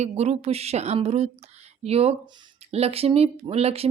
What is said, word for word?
गुरु पुष्य अमृत योग, लक्ष्मी लक्ष्मी